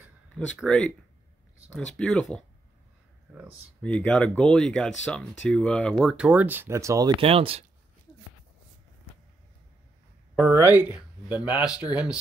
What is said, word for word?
It's great. So, it's beautiful. It is. You got a goal, you got something to uh, work towards. That's all that counts. All right, the master himself.